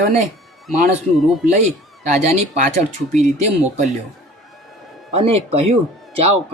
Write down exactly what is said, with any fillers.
અને માણસનું રૂપ લઈ રાજાની પાછળ છુપી રીતે મોકલ્યો અને કહ્યું, જાઓ